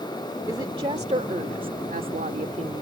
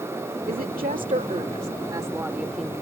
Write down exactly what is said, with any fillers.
Is it jest or earnest? Asked Lottie of King